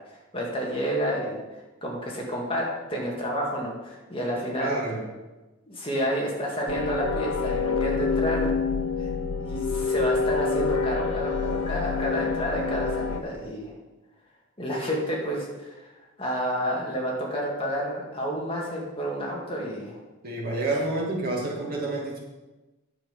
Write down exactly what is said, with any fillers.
va a estar llega y como que se comparten el trabajo, ¿no? Y a la final, Claro, si ahí está saliendo la pieza y volviendo a entrar, eh, y se va a estar haciendo caro, caro, caro, cada, cada entrada y cada salida. Y, y la gente, pues, ah, le va a tocar pagar aún más el- por un auto y. y va a llegar un momento en que va a ser completamente